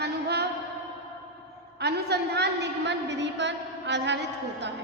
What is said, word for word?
अनुभव अनुसंधान निगमन विधि पर आधारित होता है।